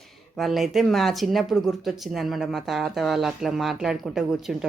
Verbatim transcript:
వాళ్ళైతే మా చిన్నప్పుడు గుర్తొచ్చింది అనమాట. మా తాత వాళ్ళు అట్లా మాట్లాడుకుంటూ కూర్చుంటారు.